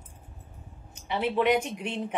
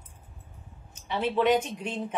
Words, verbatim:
আমি পরে আছি গ্রিন